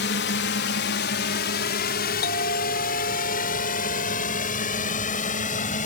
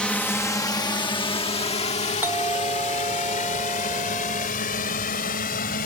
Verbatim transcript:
(no speech)